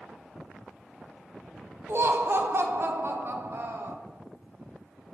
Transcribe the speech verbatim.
(no speech)